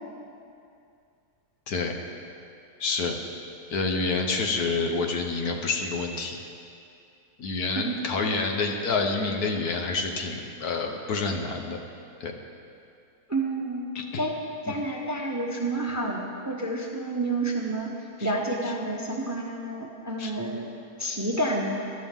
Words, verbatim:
对，是，呃，语言确实，我觉得你应该不是一个问题。语言考语言的呃，移民的语言还是挺呃，不是很难的。对，嗯，在加拿大有什么好，或者说你有什么了解到的相关呃体感吗？